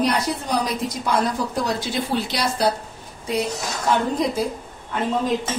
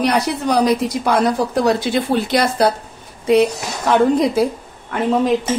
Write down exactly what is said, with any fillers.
मी अशीच मेथीची पानं फक्त वरचे जे फुलके असतात ते काढून घेते आणि मग मेथी